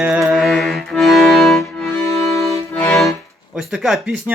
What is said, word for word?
Ось така пісня.